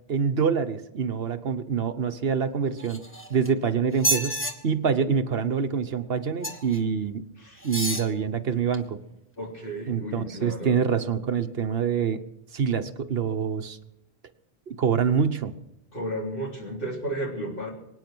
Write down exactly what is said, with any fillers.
en dólares y no, la, no, no hacía la conversión desde Payoneer en pesos y, Payo, y me cobran doble comisión Payoneer y, y la vivienda que es mi banco. Okay, entonces claro. Tienes razón con el tema de si las los cobran mucho. Cobran mucho. Entonces, por ejemplo, para